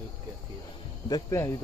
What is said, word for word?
देखते हैं।